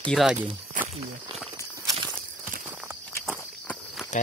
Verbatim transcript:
kira aja nih. Iya.